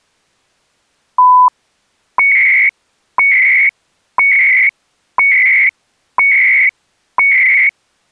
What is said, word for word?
(no speech)